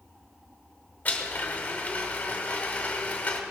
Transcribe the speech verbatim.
(no speech)